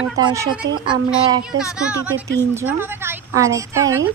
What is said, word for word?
তার সাথে আমরা একটা স্কুটিতে তিনজন আর একটা এই